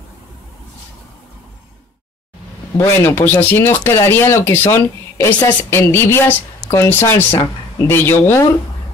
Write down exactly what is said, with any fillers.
Bueno, pues así nos quedaría lo que son estas endivias con salsa de yogur